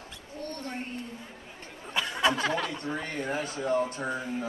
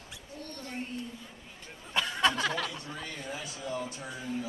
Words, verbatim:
I'm twenty-three, and actually I'll turn